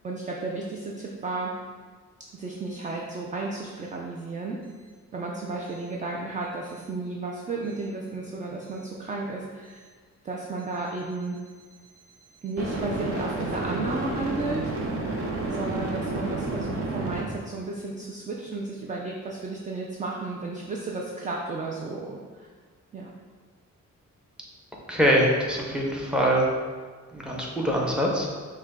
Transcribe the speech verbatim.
Und ich glaube, der wichtigste Tipp war, sich nicht halt so reinzuspiralisieren. Wenn man zum Beispiel den Gedanken hat, dass es nie was wird mit dem Business oder dass man zu krank ist, dass man da eben nicht basierend auf dieser Annahme handelt, sondern dass man das versucht vom Mindset so ein bisschen zu switchen und sich überlegt, was würde ich denn jetzt machen, wenn ich wüsste, das klappt oder so. Ja. Okay, das ist auf jeden Fall ein ganz guter Ansatz.